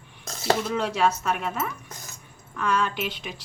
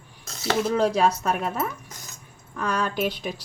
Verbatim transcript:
గుడుల్లో చేస్తారు కదా ఆ టేస్ట్ వచ్చి